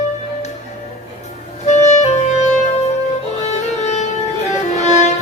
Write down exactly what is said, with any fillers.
(no speech)